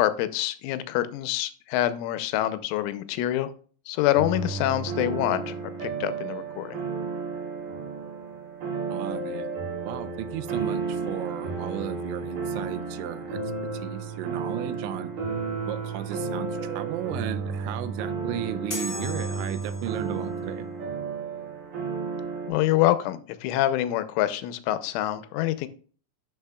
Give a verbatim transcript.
Carpets and curtains add more sound absorbing material so that only the sounds they want are picked up in the recording. Got it. Wow, thank you so much for all of your insights, your expertise, your knowledge on what causes sound to travel and how exactly we hear it. I definitely learned a lot today. Well, you're welcome. If you have any more questions about sound or anything